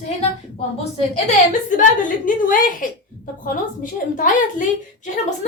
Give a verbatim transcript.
هنا وهنبص هنا، ايه ده يا مس بقى ده الاتنين واحد. طب خلاص مش متعيط ليه؟ مش احنا بصينا